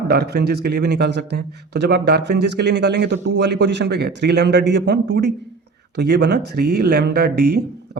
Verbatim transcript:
Dark fringes के लिए भी निकाल सकते हैं। तो जब आप डार्क फ्रिंजेस के लिए निकालेंगे तो टू वाली पोजीशन पे गए three lambda D upon two D, तो ये बना थ्री लैम्डा डी